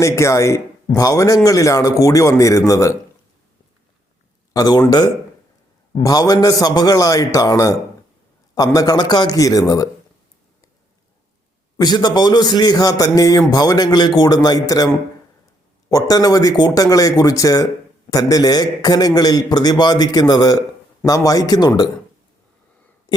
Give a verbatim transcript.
ായി ഭവനങ്ങളിലാണ് കൂടി വന്നിരുന്നത്. അതുകൊണ്ട് ഭവന സഭകളായിട്ടാണ് അന്ന് കണക്കാക്കിയിരുന്നത്. വിശുദ്ധ പൗലോസ്ലീഹ തന്നെയും ഭവനങ്ങളിൽ കൂടുന്ന ഇത്തരം ഒട്ടനവധി കൂട്ടങ്ങളെക്കുറിച്ച് തൻ്റെ ലേഖനങ്ങളിൽ പ്രതിപാദിക്കുന്നത് നാം വായിക്കുന്നുണ്ട്.